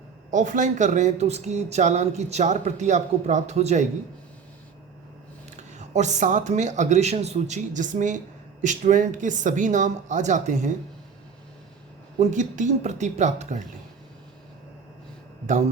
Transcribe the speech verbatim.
Offline कर रहे हैं तो उसकी चालान की चार प्रति आपको प्राप्त हो जाएगी, और साथ में अग्रेशन सूची जिसमें स्टूडेंट के सभी नाम आ जाते हैं, उनकी तीन प्रति प्राप्त कर लें। डाउन